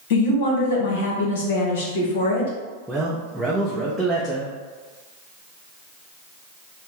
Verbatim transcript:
Do you wonder that my happiness vanished before it? Well, rebels wrote the letter.